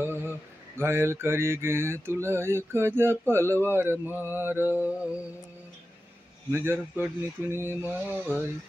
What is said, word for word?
घायल करी गे तुला एखाद्या पलवार मार नजर पडली कुणी मावाई